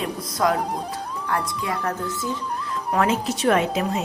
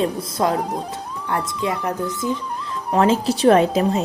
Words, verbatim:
শরবত। আজকে একাদশীর অনেক কিছু আইটেম হয়ে